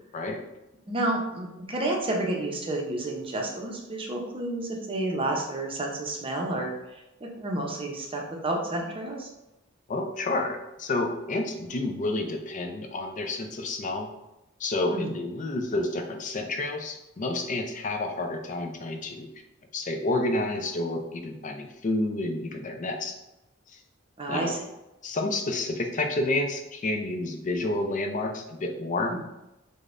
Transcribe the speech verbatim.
Now, mm, could ants ever get used to using just those visual clues if they lost their sense of smell or if they're mostly stuck with those scent trails? Well, sure. So ants do really depend on their sense of smell. So if they Hmm. lose those different scent trails, most ants have a harder time trying to stay organized or even finding food and even their nest. I Now, see. some specific types of ants can use visual landmarks a bit more.